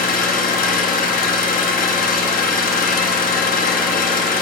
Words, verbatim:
(no speech)